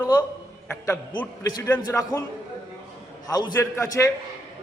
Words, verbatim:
একটা good precedence রাখুন, হাউসের কাছে